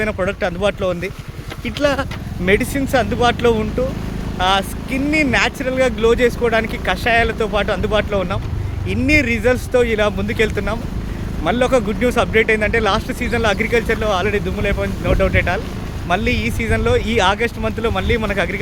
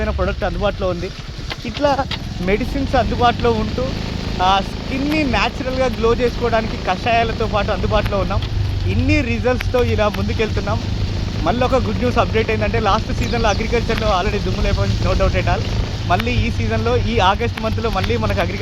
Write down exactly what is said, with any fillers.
Product అందుబాటులో ఉంది. ఇట్లా మెడిసిన్స్ అందుబాటులో ఉంటూ స్కిన్ని న్యాచురల్గా గ్లో చేసుకోవడానికి కషాయాలతో పాటు అందుబాటులో ఉన్నాం. ఇన్ని రిజల్ట్స్తో ఇలా ముందుకెళ్తున్నాం. మళ్ళీ ఒక గుడ్ న్యూస్ అప్డేట్ ఏంటంటే లాస్ట్ సీజన్లో అగ్రికల్చర్లో ఆల్రెడీ దుమ్ము లేకపోయింది, నో డౌట్ ఎట్ ఆల్. మళ్ళీ ఈ సీజన్లో ఈ ఆగస్ట్ మంత్లో మళ్ళీ మనకు అగ్రికల్చర్